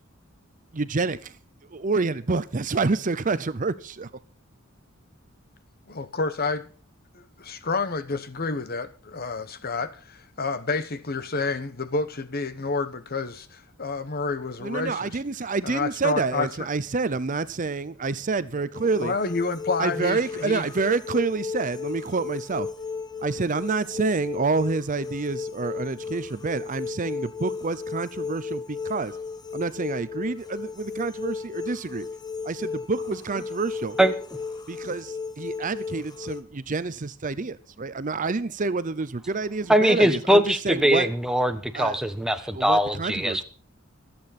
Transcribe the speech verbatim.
eugenic-oriented book. That's why it was so controversial. Well, of course, I strongly disagree with that, uh, Scott. Uh, basically, you're saying the book should be ignored because uh, Murray was a no, racist. No, no, I didn't say. I didn't I say thought, that. I, I said I'm not saying. I said very clearly. Well, you implied. I very, he, no, I very clearly said. Let me quote myself. I said I'm not saying all his ideas are on education are bad. I'm saying the book was controversial because I'm not saying I agreed with the controversy or disagreed. I said the book was controversial I, because he advocated some eugenicist ideas, right? I mean, I didn't say whether those were good ideas or I mean, his ideas. books should be what, ignored because his methodology is...